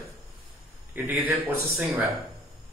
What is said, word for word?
It is a processing valve.